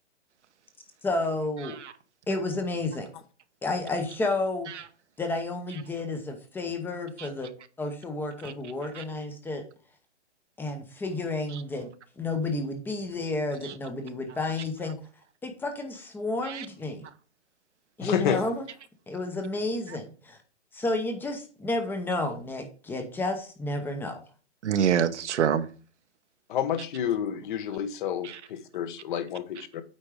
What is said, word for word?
So it was amazing. I, I show that I only did as a favor for the social worker who organized it, and figuring that nobody would be there, that nobody would buy anything. They fucking swarmed me. You know? It was amazing. So you just never know, Nick. You just never know. Yeah, it's true. How much do you usually sell pictures, like one picture?